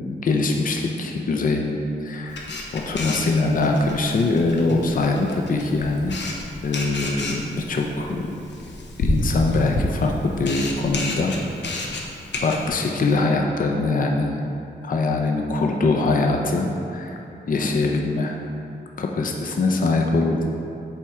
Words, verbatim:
gelişmişlik düzeyi oturmasıyla alakalı bir şey. Öyle olsaydı tabii ki yani birçok insan belki farklı bir konuda farklı şekilde hayatlarını, yani hayalini kurduğu hayatı yaşayabilme kapasitesine sahip olurdu.